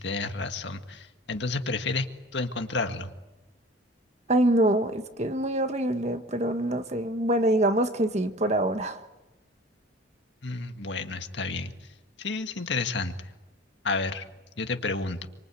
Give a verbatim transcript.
Tienes razón. Entonces prefieres tú encontrarlo. Ay, no, es que es muy horrible, pero no sé. Bueno, digamos que sí, por ahora. Mm, bueno, está bien. Sí, es interesante. A ver, yo te pregunto.